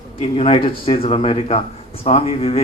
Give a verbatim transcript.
In United States of America, Swami Vivekananda